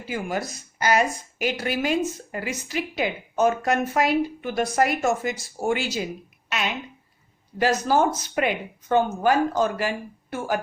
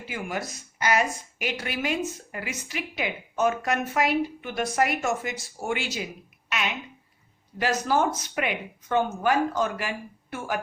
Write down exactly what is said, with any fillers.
tumors as it remains restricted or confined to the site of its origin and does not spread from one organ to other.